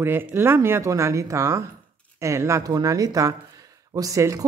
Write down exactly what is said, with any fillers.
La mia tonalità è la tonalità, ossia il